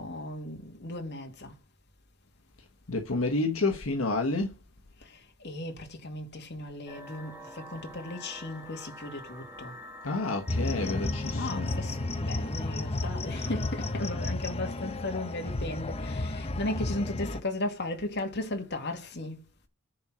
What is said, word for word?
due e mezza. Del pomeriggio fino alle? E praticamente fino alle due, fai conto per le cinque si chiude tutto. Ah, ok, velocissimo. Ah, sì, beh, in realtà è anche abbastanza lunga, dipende. Non è che ci sono tutte queste cose da fare, più che altro è salutarsi.